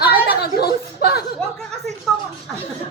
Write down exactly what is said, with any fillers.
Ako naka-ghost pa. Huwag ka kasi ito.